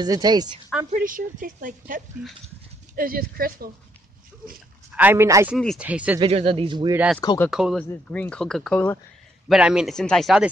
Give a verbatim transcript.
Does it taste? I'm pretty sure it tastes like Pepsi. It's just crystal. I mean, I've seen these taste test videos of these weird ass Coca-Colas, this green Coca-Cola. But I mean, since I saw this